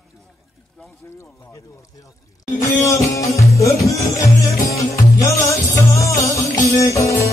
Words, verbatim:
İkramı seviyorlar abi. Öpülerim yanaktan dilek.